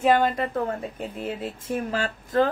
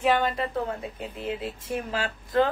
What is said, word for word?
জামাটা তোমাদেরকে দিয়ে দিচ্ছি মাত্র